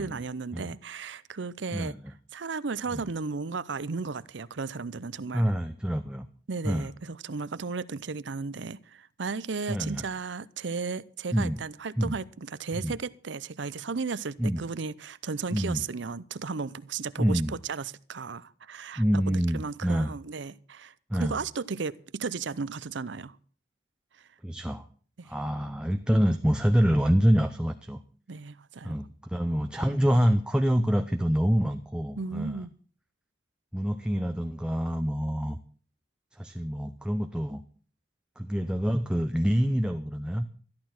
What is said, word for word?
는 아니었는데 그게 네네. 사람을 사로잡는 뭔가가 있는 것 같아요. 그런 사람들은 정말. 예 있더라고요. 예. 네네. 그래서 정말 깜짝 놀랐던 기억이 나는데 만약에 예. 진짜 제 제가 음. 일단 음. 활동할 그러니까 제 음. 세대 때 제가 이제 성인이었을 때 음. 그분이 음. 전성기였으면 저도 한번 보 진짜 보고 음. 싶었지 않았을까라고 느낄 음. 예. 만큼 네. 그리고 예. 아직도 되게 잊혀지지 않는 가수잖아요. 그렇죠. 네. 아 일단은 뭐 세대를 완전히 앞서갔죠. 네 맞아요. 어, 그다음에 뭐 창조한 코리오그라피도 너무 많고, 예. 음. 문워킹이라든가 뭐 사실 뭐 그런 것도 거기에다가 그 리인이라고 그러나요?